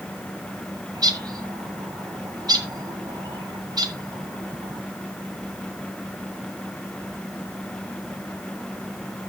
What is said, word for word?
(no speech)